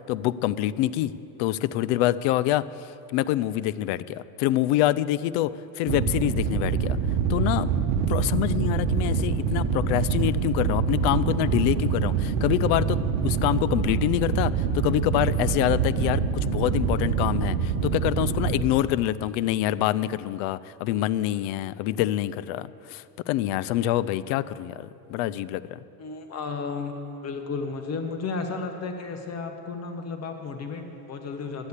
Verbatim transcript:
तो book complete नहीं की, तो उसके थोड़ी देर बाद क्या हो गया कि मैं कोई मूवी देखने बैठ गया, फिर मूवी आधी देखी तो फिर वेब सीरीज़ देखने बैठ गया। तो ना समझ नहीं आ रहा कि मैं ऐसे इतना प्रोक्रेस्टिनेट क्यों कर रहा हूँ, अपने काम को इतना डिले क्यों कर रहा हूँ। कभी कभार तो उस काम को कंप्लीट ही नहीं करता, तो कभी कभार ऐसे याद आता है कि यार कुछ बहुत इंपॉर्टेंट काम है, तो क्या करता हूँ उसको ना इग्नोर करने लगता हूँ कि नहीं यार बाद में कर लूँगा, अभी मन नहीं है, अभी दिल नहीं कर रहा। पता नहीं यार, समझाओ भाई क्या करूँ यार, बड़ा अजीब लग रहा है। आ, बिल्कुल, मुझे मुझे ऐसा लगता है कि जैसे आपको ना मतलब आप मोटिवेट बहुत जल्दी हो जाते हो।